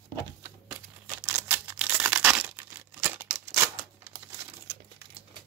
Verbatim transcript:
(no speech)